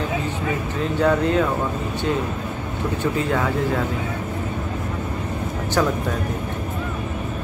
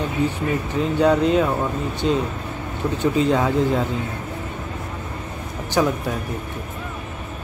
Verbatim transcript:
बीच में ट्रेन जा रही है और नीचे छोटी छोटी जहाज़ें जा रही हैं। अच्छा लगता है देख के।